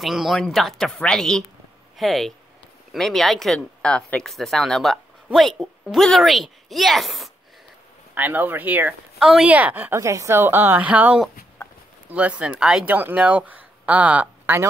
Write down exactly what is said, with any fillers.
more than Doctor Freddy. Hey, maybe I could uh, fix this, I don't know, but... Wait, Withery! Yes! I'm over here. Oh yeah! Okay, so, uh, how... Listen, I don't know, uh, I know